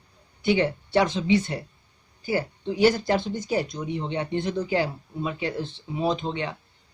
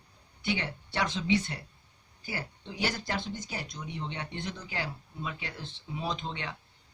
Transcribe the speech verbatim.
ठीक है, चार सौ बीस है, ठीक है। तो ये सब चार सौ बीस क्या है, चोरी हो गया, तीन सौ दो क्या है, उम्र के मौत हो गया,